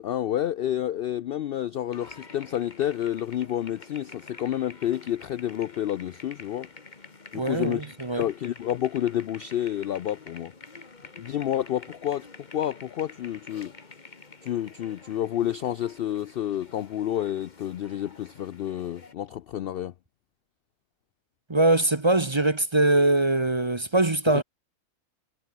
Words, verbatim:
Ah ouais, et, euh, et même euh, genre leur système sanitaire, et leur niveau en médecine, ça, c'est quand même un pays qui est très développé là-dessus, tu vois. Du coup, je Ouais, me dis c'est vrai. euh, qu'il y aura beaucoup de débouchés là-bas pour moi. Dis-moi, toi, pourquoi, pourquoi, pourquoi tu, tu, tu, tu, tu as voulu changer ce, ce, ton boulot et te diriger plus vers de l'entrepreneuriat? Bah, je sais pas, je dirais que c'était, c'est pas juste un